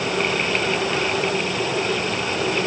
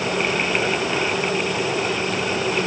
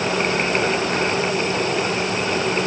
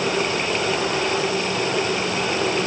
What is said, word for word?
(no speech)